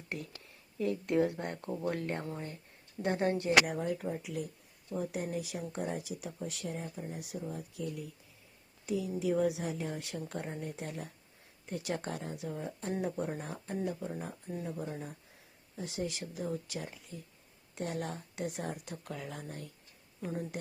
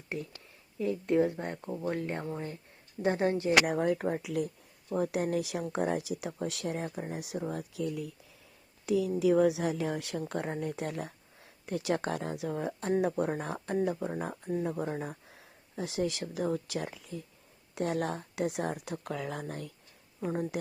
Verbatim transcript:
होती. एक दिवस बायको बोलल्यामुळे धनंजयला वाईट वाटले व त्याने शंकराची तपश्चर्या करण्यास सुरुवात केली. तीन दिवस झाल्यावर शंकराने त्याला त्याच्या कानाजवळ अन्नपूर्णा अन्नपूर्णा अन्नपूर्णा असे शब्द उच्चारले. त्याला त्याचा अर्थ कळला नाही म्हणून